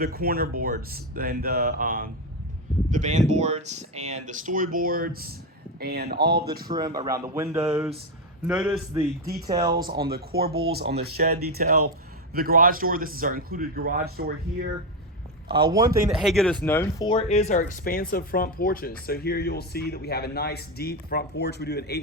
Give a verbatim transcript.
the corner boards and the um, the band boards and the storyboards and all the trim around the windows. Notice the details on the corbels, on the shed detail. The garage door, this is our included garage door here. Uh, one thing that Hagood is known for is our expansive front porches. So here you'll see that we have a nice deep front porch. We do an eight